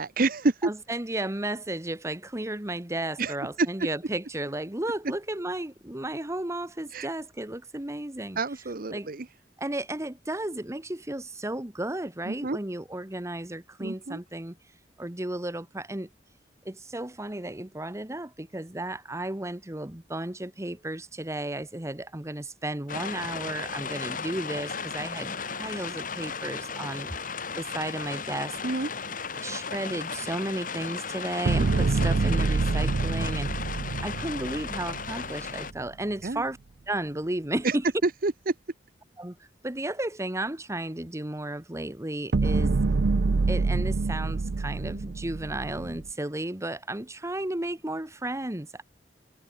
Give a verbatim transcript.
I'll send you a message if I cleared my desk, or I'll send you a picture like, "Look, look at my my home office desk. It looks amazing." Like, Absolutely. and it and it does. It makes you feel so good, right? Mhm, When you organize or clean mhm. something or do a little pro- and it's so funny that you brought it up because that I went through a bunch of papers today. I said I'm going to spend one hour. I'm going to do this because I had piles of papers on the side of my desk. Mhm. Shredded so many things today and put stuff in the recycling, and I couldn't believe how accomplished I felt. And it's Yeah. far from done, believe me. Um, but the other thing I'm trying to do more of lately is it, and this sounds kind of juvenile and silly, but I'm trying to make more friends.